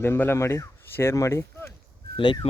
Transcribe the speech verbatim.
ಬೆಂಬಲ ಮಾಡಿ, ಶೇರ್ ಮಾಡಿ, ಲೈಕ್ ಮಾಡಿ.